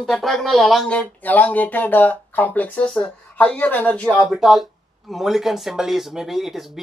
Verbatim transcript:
tetragonal elongate, elongated uh, complexes, uh, higher energy orbital Mulliken symbol is maybe it is B.